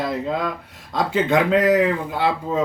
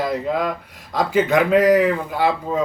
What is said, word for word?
आएगा आपके घर में। आप